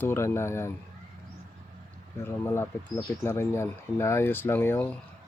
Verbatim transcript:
tura na yan. Pero malapit-lapit na rin yan. Inaayos lang yung